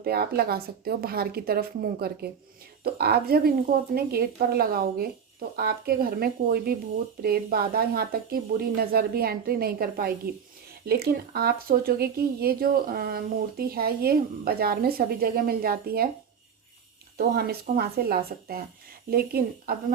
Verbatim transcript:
पे आप लगा सकते हो बाहर की तरफ मुंह करके। तो आप जब इनको अपने गेट पर लगाओगे तो आपके घर में कोई भी भूत प्रेत बाधा, यहाँ तक कि बुरी नज़र भी एंट्री नहीं कर पाएगी। लेकिन आप सोचोगे कि ये जो मूर्ति है ये बाज़ार में सभी जगह मिल जाती है तो हम इसको वहाँ से ला सकते हैं, लेकिन अब